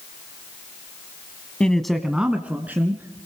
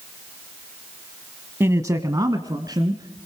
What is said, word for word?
in its economic function,